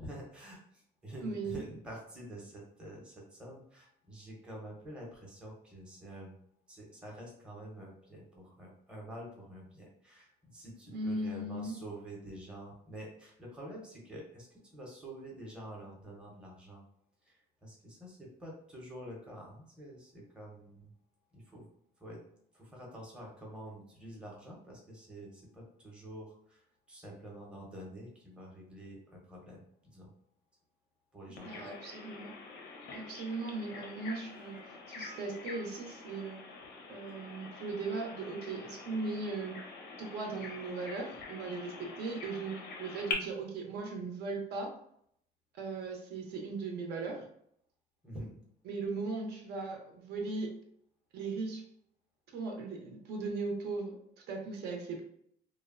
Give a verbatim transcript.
une, Oui. une partie de cette, euh, cette somme, j'ai comme un peu l'impression que c'est un, c'est, ça reste quand même un bien pour un, un mal pour un bien. Si tu peux réellement Hmm. sauver des gens. Mais le problème, c'est que est-ce que tu vas sauver des gens en leur donnant de l'argent? Parce que ça, c'est pas toujours le cas, hein. C'est, c'est comme, il faut, faut être, faut faire attention à comment on utilise l'argent parce que c'est, c'est pas toujours tout simplement d'en donner qui va régler un problème, disons, pour les gens. Non, absolument. Absolument, mais revenir sur, sur cet aspect aussi, c'est euh, tout le débat de, ok, est-ce qu'on est euh, droit dans nos valeurs, on va les respecter, et donc le fait de dire, ok, moi je ne vole pas, euh, c'est, c'est une de mes valeurs, Mhm. mais le moment où tu vas voler les riches pour, les- pour donner aux pauvres, tout à coup c'est accepté.